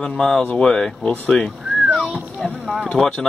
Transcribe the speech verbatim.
Seven miles away. We'll see. Seven miles. Get to watch a